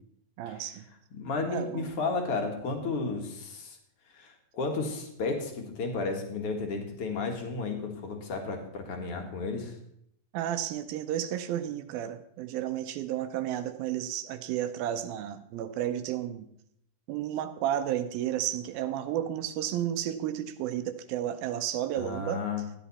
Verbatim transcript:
Ah, sim. Mas É, me, me fala, cara, quantos quantos pets que tu tem? Parece que me deu a entender que tu tem mais de um aí quando for que sai pra, pra caminhar com eles. ah, sim, eu tenho dois cachorrinhos, cara. Eu geralmente dou uma caminhada com eles aqui atrás na, no meu prédio. Tem um, uma quadra inteira, assim, que é uma rua como se fosse um circuito de corrida, porque ela, ela sobe a lomba. Ah.